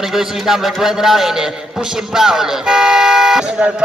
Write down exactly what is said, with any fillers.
Let's go see number twenty-nine, Pushing Paul.